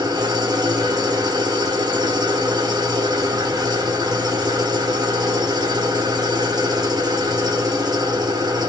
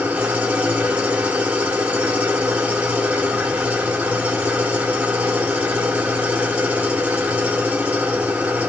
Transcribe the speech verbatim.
(no speech)